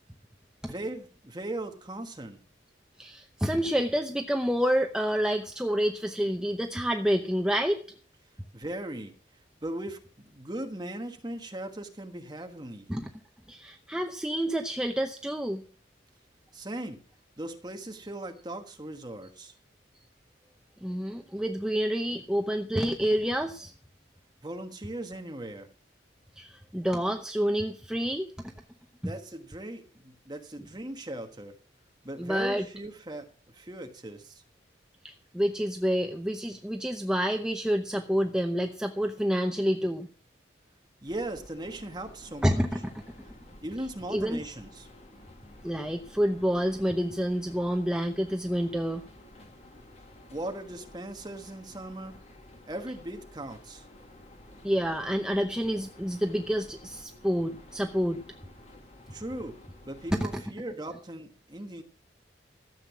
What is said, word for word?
Very, very old concern. Some shelters become more uh, like storage facility. That's heartbreaking, right? Very. But with good management, shelters can be heavenly. Have seen such shelters too. Same. Those places feel like dogs resorts. Mhm. With greenery, open play areas, Volunteers anywhere. dogs roaming free. That's the dream. That's the dream shelter. But very But few fa- few exist. which is where which is which is why we should support them, like support financially too. Yes, the nation helps so much. Even small Even s- donations. like food balls, medicines, warm blanket this winter. Water dispensers in summer. Every bit counts. Yeah, and adoption is, is the biggest sport support. True, but people fear adopting Indian